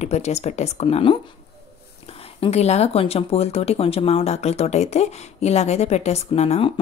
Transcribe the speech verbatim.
Prepare చేసి పెట్టేసుకున్నాను. ఇంక ఇలాగా కొంచెం పూలతోటి కొంచెం మామిడాకులతోటి అయితే ఇలాగైతే పెట్టేసుకున్నాను.